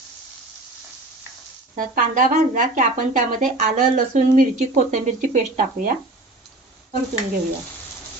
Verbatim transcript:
तर कांदा भाजला की आपण त्यामध्ये आलं लसूण मिरची कोथिंबीरची पेस्ट टाकूया, परतून घेऊया.